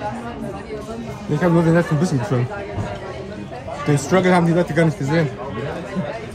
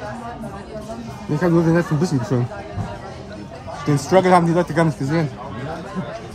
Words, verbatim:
Ich habe nur den letzten Bissen geschwungen. Den Struggle haben die Leute gar nicht gesehen.